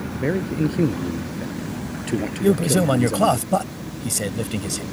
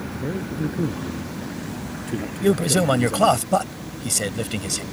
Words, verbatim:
Very inhuman. You presume on your cloth, but, he said, lifting his hip.